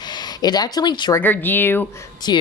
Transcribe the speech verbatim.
it actually triggered you to